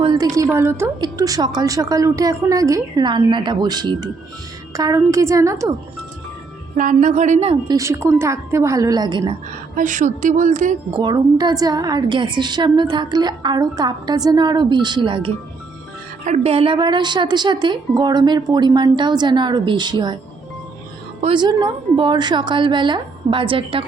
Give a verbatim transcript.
বলতে কি বলো তো, একটু সকাল সকাল উঠে এখন আগে রান্নাটা বসিয়ে দিই। কারণ কি জানো তো, রান্নাঘরে না বেশিক্ষণ থাকতে ভালো লাগে না। আর সত্যি বলতে গরমটা যা, আর গ্যাসের সামনে থাকলে আরও তাপটা যেন আরও বেশি লাগে। আর বেলা বাড়ার সাথে সাথে গরমের পরিমাণটাও যেন আরও বেশি হয়। ওই জন্য বর সকালবেলা বাজারটা